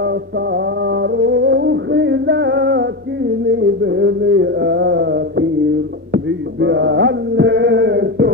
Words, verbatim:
صاروخ لكن ابن اخير بيعلم